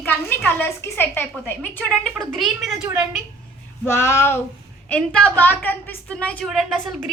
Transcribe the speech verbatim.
మీకు అన్ని కలర్స్కి సెట్ అయిపోతాయి. మీకు చూడండి ఇప్పుడు గ్రీన్ మీద చూడండి, వావ్ ఎంత బాగా కనిపిస్తున్నాయి చూడండి అసలు.